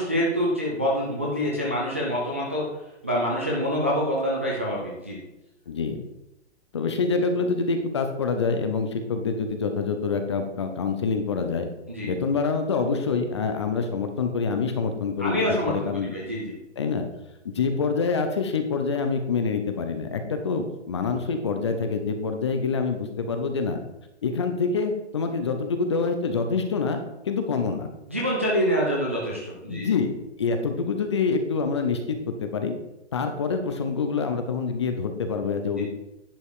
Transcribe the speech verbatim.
যেহেতু চে বদ বদলিয়েছে মানুষের মতামতও বা মানুষের মনোভাবও বদলানোটাই স্বাভাবিক। জি। জি। তবে সেই জায়গাগুলোতে যদি একটু কাজ করা যায় এবং শিক্ষকদের যদি যথাযথ একটা কা কাউন্সেলিং করা যায়, জি। বেতন বাড়ানো তো অবশ্যই আ আমরা সমর্থন করি, আমি সমর্থন করি আমিও বিশেষ করে সমর্থন কারণ, করি ভাই। জি, জি। তাই না? যে পর্যায়ে আছে সেই পর্যায়ে আমি মেনে নিতে পারি না। একটা তো মানানসই পর্যায় থাকে যে পর্যায়ে গেলে আমি বুঝতে পারবো যে না, এখান থেকে তোমাকে যতটুকু দেওয়া হয়েছে যথেষ্ট না, কিন্তু কমও না। জীবন চালিয়ে নেওয়ার জন্য যথেষ্ট। জি। জি, এতটুকু যদি একটু আমরা নিশ্চিত করতে পারি, তারপরে প্রসঙ্গগুলো আমরা তখন গিয়ে ধরতে পারবো যে জি।